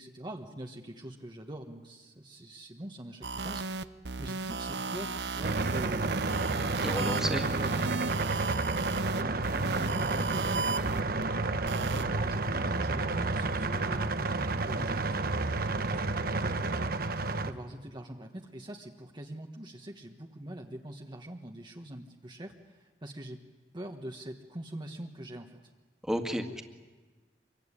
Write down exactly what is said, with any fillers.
et cetera. Au final, c'est quelque chose que j'adore, donc c'est bon, c'est un achat qui passe. Mais j'ai toujours cette peur de relancer. D'avoir jeté de l'argent par la fenêtre, et ça, c'est pour quasiment tout. Je sais que j'ai beaucoup de mal à dépenser de l'argent dans des choses un petit peu chères, parce que j'ai peur de cette consommation que j'ai en fait. Ok.